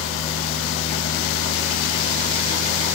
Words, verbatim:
(no speech)